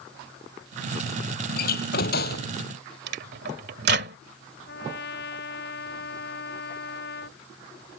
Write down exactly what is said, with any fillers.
(no speech)